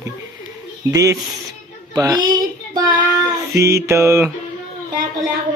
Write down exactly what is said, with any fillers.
Despacito.